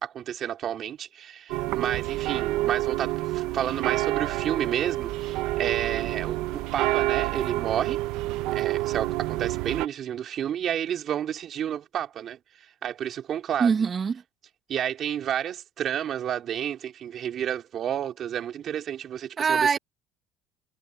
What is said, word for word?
acontecendo atualmente. Mas, enfim, mais voltado, falando mais sobre o filme mesmo, é, o, o Papa, né, ele morre, é, isso acontece bem no iniciozinho do filme, e aí eles vão decidir o novo Papa, né? Aí por isso o conclave. Uhum. E aí tem várias tramas lá dentro, enfim, reviravoltas, é muito interessante você, tipo, assim,